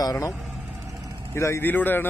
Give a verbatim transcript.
കാരണം ഇതാ ഇതിലൂടെയാണ്